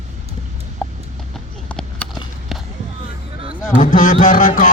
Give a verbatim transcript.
Putih Baraka